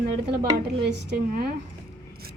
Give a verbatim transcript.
இந்த இடத்துல பாட்டில் வச்சுட்டுங்க